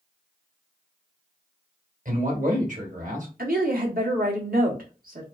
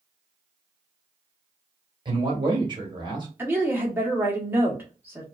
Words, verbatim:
In what way? Trigger asked. Amelia had better write a note, said